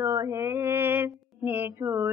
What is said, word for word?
सोहे निठुर